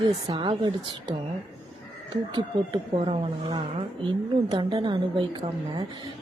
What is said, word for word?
சாகடிச்சிட்டோம், தூக்கி போட்டு போகிறவனெல்லாம் இன்னும் தண்டனை அனுபவிக்காமல்